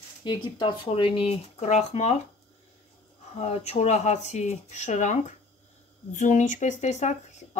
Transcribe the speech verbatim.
եգիպտացորենի կրախմալ, չորահացի շրանք, ձուն ինչպես տեսակ,